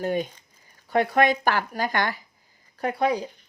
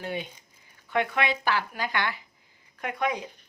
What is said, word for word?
เลยค่อยๆตัดนะคะค่อย